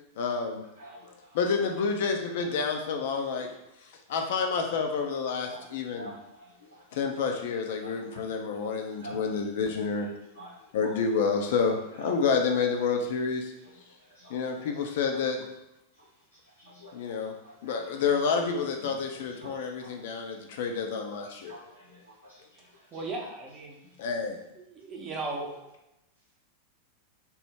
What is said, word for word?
Um, but then the Blue Jays have been down so long, like, I find myself over the last even ten plus years, like, rooting for them or wanting them to win the division or, or do well. So I'm glad they made the World Series. You know, people said that, you know, but there are a lot of people that thought they should have torn everything down at the trade deadline last year. Well, yeah, I mean, hey. you know,